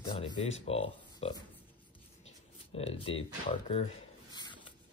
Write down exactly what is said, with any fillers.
Donnie Baseball, but yeah, Dave Parker.